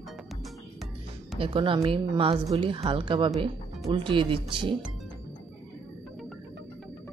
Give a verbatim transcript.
এখন আমি মাছগুলি হালকাভাবে উল্টিয়ে দিচ্ছি।